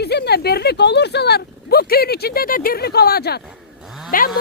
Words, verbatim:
Bizimle birlik olursalar bu köyün içinde de dirlik olacak. Ben bu